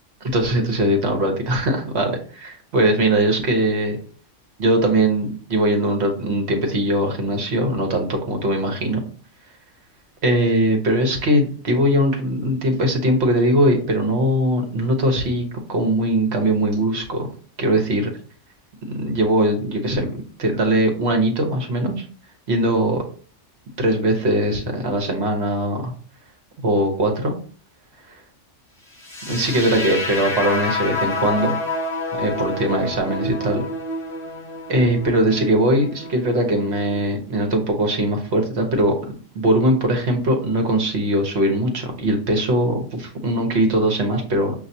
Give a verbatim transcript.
Entonces tú sí has dictado práctica. Vale. Pues mira, yo es que yo también llevo yendo un, ra- un tiempecillo al gimnasio, no tanto como tú me imagino. Eh, pero es que llevo ya un, un tiempo, ese tiempo que te digo, y- pero no, no noto así co- como muy, un cambio muy brusco. Quiero decir, mm, llevo, yo qué sé, te- dale un añito más o menos, yendo tres veces a la semana o cuatro. Sí que es verdad que he pegado parones de vez en cuando, eh, por el tema de exámenes y tal. Eh, pero desde que voy, sí que es verdad que me, me noto un poco así más fuerte, y tal, pero volumen, por ejemplo, no he conseguido subir mucho. Y el peso, uf, un kilito, dos más, pero